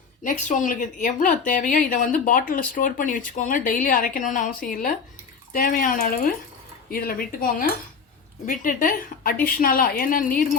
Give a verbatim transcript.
Next உங்களுக்கு எவ்வளோ தேவையோ இதை வந்து பாட்டிலில் ஸ்டோர் பண்ணி வச்சுக்கோங்க. டெய்லி அரைக்கணும்னு அவசியம் இல்லை. தேவையான அளவு இதில் விட்டுக்கோங்க. விட்டுட்டு அடிஷ்னலாக ஏன்னா நீர்